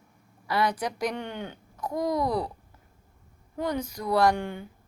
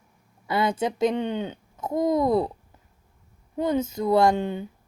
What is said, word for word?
อาจจะเป็นคู่หุ้นส่วน